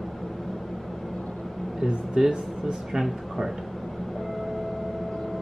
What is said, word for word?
Is this the strength card?